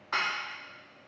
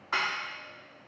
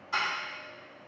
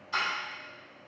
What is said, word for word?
(no speech)